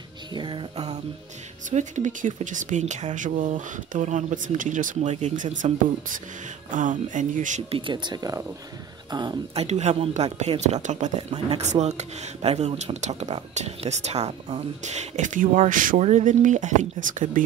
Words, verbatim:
here. Um, so it could be cute for just being casual. Throw it on with some jeans or some leggings and some boots, um, and you should be good to go. Um, I do have on black pants, but I'll talk about that in my next look. But I really just want to talk about this top. Um, if you are shorter than me, I think this could be